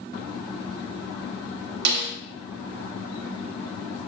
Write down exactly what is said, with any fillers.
(no speech)